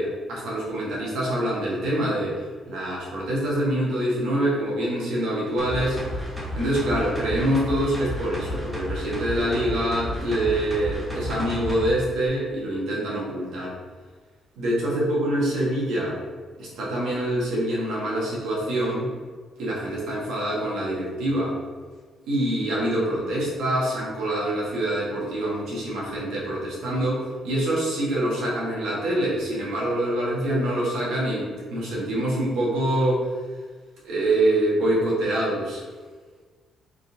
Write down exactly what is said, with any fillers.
Hasta los comentaristas hablan del tema, de las protestas del minuto diecinueve como vienen siendo habituales. Entonces, claro, creemos todos que es por eso, porque el presidente de la Liga le, es amigo de este y lo intentan ocultar. De hecho, hace poco en el Sevilla, está también el Sevilla en una mala situación y la gente está enfadada con la directiva. Y ha habido protestas, se han colado en la ciudad deportiva muchísima gente protestando y eso sí que lo sacan en la tele, sin embargo lo del Valencia no lo sacan y nos sentimos un poco eh, boicoteados.